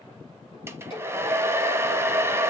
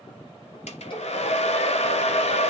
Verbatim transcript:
(no speech)